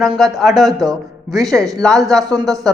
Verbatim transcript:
रंगात आढळतं. विशेष लाल जास्वंद